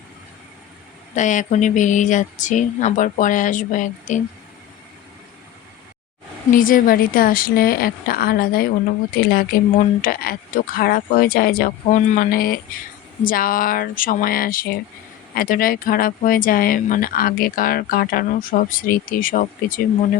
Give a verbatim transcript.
তাই এখনই বেরিয়ে যাচ্ছি, আবার পরে আসবো একদিন। নিজের বাড়িতে আসলে একটা আলাদাই অনুভূতি লাগে, মনটা এত খারাপ হয়ে যায় যখন মানে যাওয়ার সময় আসে, এতটাই খারাপ হয়ে যায় মানে আগেকার কাটানো সব স্মৃতি সব কিছুই মনে